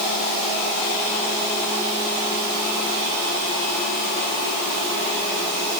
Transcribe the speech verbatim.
(no speech)